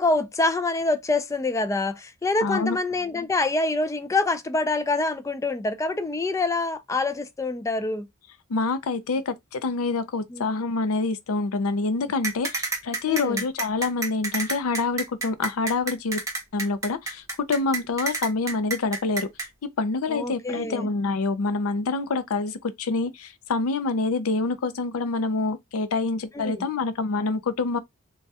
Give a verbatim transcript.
ఒక ఉత్సాహం అనేది వచ్చేస్తుంది గదా! లేదా అవును. కొంతమందేంటంటే, అయ్యా! ఈరోజు ఇంకా కష్టపడాలి కదా! అనుకుంటూ ఉంటారు. కాబట్టి మీరెలా ఆలోచిస్తూ ఉంటారు? మాకైతే ఖచ్చితంగా ఇదొక హ్మ్. ఉత్సాహం అనేది ఇస్తూ ఉంటుందండి. ఎందుకంటే హ్మ్. ప్రతిరోజు చాలామందేంటంటే హడావిడి కుటుం హడావిడి జీవితంలో కూడా కుటుంబంతో సమయం అనేది గడపలేరు. ఈ పండుగలైతే ఓకే. ఎప్పుడైతే ఉన్నాయో మనమందరం కూడా కలిసి కూర్చుని సమయం అనేది దేవుని కోసం కూడా మనము హ్మ్. కేటాయించగలుగుతాం. మనకు మనం కుటుంబం